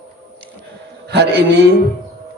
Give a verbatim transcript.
Hari ini